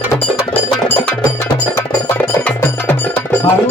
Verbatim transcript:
(no speech)